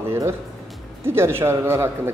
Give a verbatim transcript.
Digər işarələr haqqında